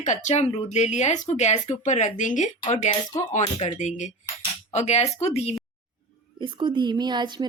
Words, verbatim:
कच्चा अमरूद ले लिया है, इसको गैस के ऊपर रख देंगे और गैस को ऑन कर देंगे और गैस को धीमी इसको धीमी आंच में